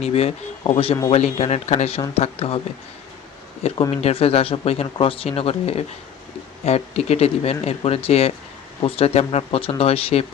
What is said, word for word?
নিবে অবশ্যই mobile internet connection থাকতে হবে। এরকম ইন্টারফেস আসার পর এখানে ক্রস চিহ্ন করে অ্যাডটি কেটে দিবেন। এরপরে যে পোস্টারটি আপনার পছন্দ হয় সে